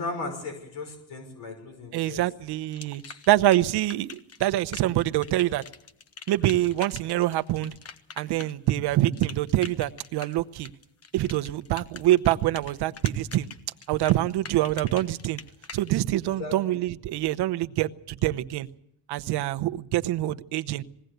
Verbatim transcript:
Drama self, you just tend to like lose interest. Exactly. That's why you see. That's why you see somebody. They'll tell you that maybe one scenario happened, and then they were victim. They'll tell you that you are lucky. If it was back way back when I was that this thing, I would have handled you. I would have done this thing. So these things don't don't Exactly. really yeah don't really get to them again as they are ho- getting old, aging.